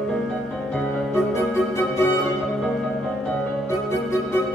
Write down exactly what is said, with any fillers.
(no speech)